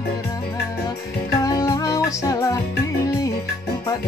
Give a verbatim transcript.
Kalau salah pilih tempat